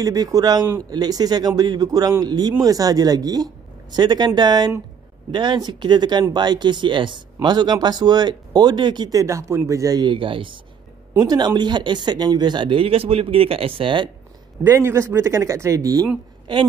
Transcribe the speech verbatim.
lebih kurang, let's say saya akan beli lebih kurang lima sahaja lagi. Saya tekan done dan kita tekan buy K C S. Masukkan password. Order kita dah pun berjaya guys. Untuk nak melihat aset yang you guys ada, you guys boleh pergi dekat asset. Then you guys boleh tekan dekat trading. And